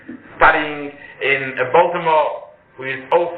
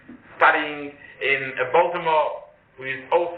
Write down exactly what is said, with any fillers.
studying in Baltimore with